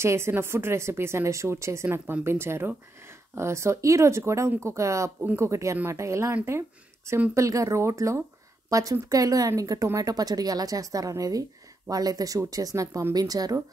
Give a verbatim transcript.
చేసిన food recipes అనే shoot చేసి నాకు పంపించారు. సో ఈరోజు కూడా ఇంకొక ఇంకొకటి అనమాట. ఎలా అంటే సింపుల్గా రోట్లో పచ్చిమిరపకాయలు అండ్ ఇంకా టొమాటో పచ్చడి ఎలా చేస్తారు అనేది వాళ్ళైతే షూట్ చేసి నాకు పంపించారు.